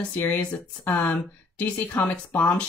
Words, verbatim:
series. It's um, D C Comics Bombshell.